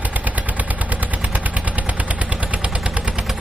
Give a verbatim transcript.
(no speech)